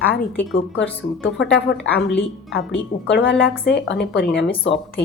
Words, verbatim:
આ રીતે કૂક કરશું તો ફટાફટ આંબલી આપણી ઉકળવા લાગશે અને પરિણામે સોફ્ટ થઈ